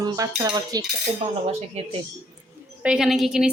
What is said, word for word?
বাচ্চারা আবার কেকটা খুব ভালোবাসে খেতে। তো এখানে কি কিনে